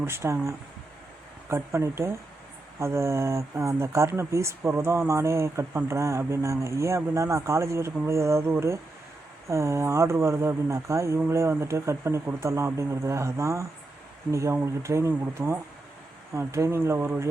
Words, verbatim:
முடிச்சிட்டாங்க. கட் பண்ணிவிட்டு அதை அந்த கர்னு பீஸ் போடுறதும் நானே கட் பண்ணுறேன் அப்படின்னாங்க. ஏன் அப்படின்னா நான் காலேஜில் இருக்கும்போது ஏதாவது ஒரு ஆர்டர் வருது அப்படின்னாக்கா இவங்களே வந்துட்டு கட் பண்ணி கொடுத்துடலாம் அப்படிங்கிறதுக்காக தான் இன்றைக்கி அவங்களுக்கு ட்ரைனிங் கொடுத்தோம். ட்ரைனிங்கில் ஒரு